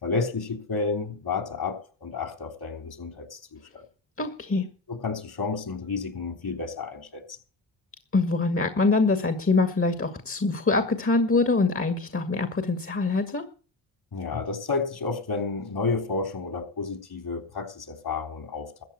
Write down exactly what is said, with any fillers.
verlässliche Quellen, warte ab und achte auf deinen Gesundheitszustand. Okay. So kannst du Chancen und Risiken viel besser einschätzen. Und woran merkt man dann, dass ein Thema vielleicht auch zu früh abgetan wurde und eigentlich noch mehr Potenzial hätte? Ja, das zeigt sich oft, wenn neue Forschung oder positive Praxiserfahrungen auftauchen.